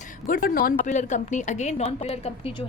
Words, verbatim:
good for non popular company, again non popular company जो